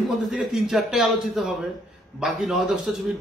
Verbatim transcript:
মধ্যে থেকে তিন চারটে আলোচিত হবে, বাকি নয় দশটা ছবি